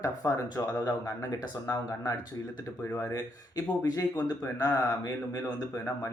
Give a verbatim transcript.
டஃப்பாக இருந்துச்சோ, அதாவது அவங்க அண்ணன் கிட்ட சொன்னால் அவங்க அண்ணன் அடிச்சு இழுத்துட்டு போயிடுவார். இப்போது விஜய்க்கு வந்து இப்போ என்ன மேலும் மேலும் வந்து இப்போ என்ன